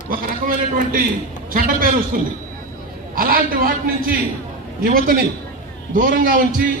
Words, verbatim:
ఒక రకమైనటువంటి చెడ్డ పేరు వస్తుంది. అలాంటి వాటి నుంచి యువతని దూరంగా ఉంచి